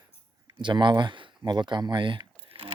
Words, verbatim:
Джамала молока має.